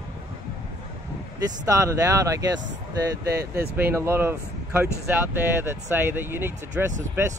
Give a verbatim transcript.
This started out, I guess, there, there, there's been a lot of coaches out there that say that you need to dress as best